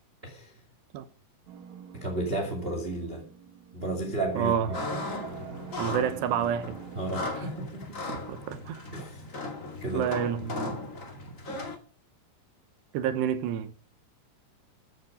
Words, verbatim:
صح. كان بيتلعب في البرازيل ده. البرازيل تلعب بيه. اه لما طلعت سبعة واحد. اه الله كده يعينه. كده اتنين اتنين.